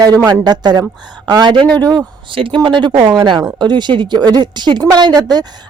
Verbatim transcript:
ഒരു മണ്ടത്തരം. ആര്യൻ ഒരു ശരിക്കും പറഞ്ഞൊരു പോങ്ങനാണ്. ഒരു ശരിക്കും ഒരു ശരിക്കും പറഞ്ഞാൽ അതിൻ്റെ അകത്ത്